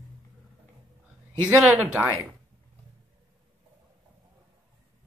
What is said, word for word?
He's gonna end up dying.